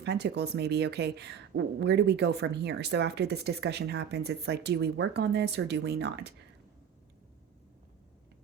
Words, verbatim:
Pentacles maybe, okay, where do we go from here? So after this discussion happens, it's like, do we work on this or do we not?